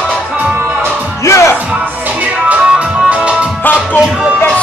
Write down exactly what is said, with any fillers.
Yeah! Hop over